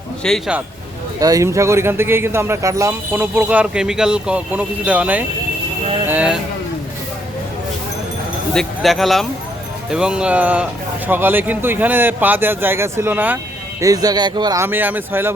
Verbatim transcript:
সেই স্বাদ। হিমসাগর এখান থেকেই কিন্তু আমরা কাটলাম, কোনো প্রকার কেমিক্যাল কোনো কিছু দেওয়া নেই, দেখালাম। এবং সকালে কিন্তু এখানে পা দেওয়ার জায়গা ছিল না, এই জায়গায় একেবারে আমে আমে ছয়লা